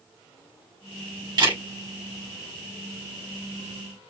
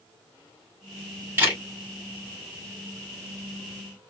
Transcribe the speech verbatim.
(no speech)